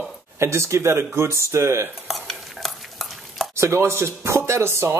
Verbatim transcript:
and just give that a good stir. So guys, just put that aside.